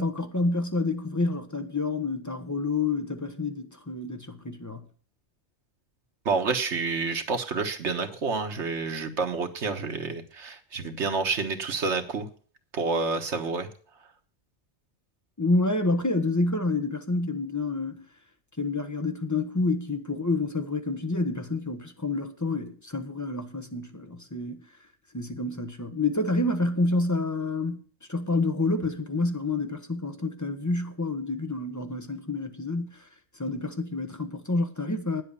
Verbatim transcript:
T'as encore plein de persos à découvrir, genre t'as Bjorn, t'as Rollo, euh, t'as pas fini d'être euh, d'être surpris, tu vois. Bon, en vrai, je suis, je pense que là, je suis bien accro, hein. Je vais, je vais pas me retenir. Je vais, je vais bien enchaîner tout ça d'un coup pour euh, savourer. Ouais, bah après, il y a deux écoles, hein. Il y a des personnes qui aiment bien, euh, qui aiment bien regarder tout d'un coup et qui, pour eux, vont savourer comme tu dis. Il y a des personnes qui vont plus prendre leur temps et savourer à leur façon, tu vois. Alors, c'est, c'est, c'est comme ça, tu vois. Mais toi, t'arrives à faire confiance à. Je te reparle de Rollo parce que pour moi, c'est vraiment un des persos pour l'instant que t'as vu, je crois, au début, dans, dans dans les cinq premiers épisodes. C'est un des persos qui va être important. Genre, t'arrives à